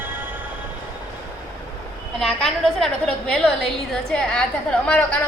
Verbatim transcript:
અને આ કાનુડો છે ને આપણે થોડોક વહેલો લઈ લીધો છે. આ અમારો કાનો